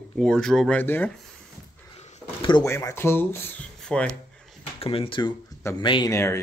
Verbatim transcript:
wardrobe right there. Put away my clothes before I come into the main area.